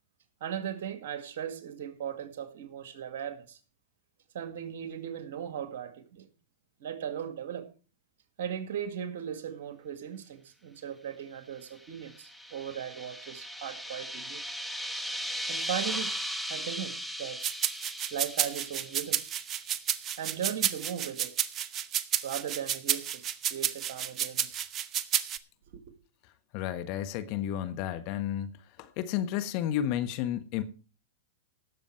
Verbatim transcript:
Another thing I'd stress is the importance of emotional awareness, something he didn't even know how to articulate, let alone develop. I'd encourage him to listen more to his instincts instead of letting others' opinions override what his heart quietly needs. And finally, I tell him that life has its own rhythm, and learning to move with it rather than against it creates a calmer journey. Right, I second you on that. And it's interesting you mentioned em-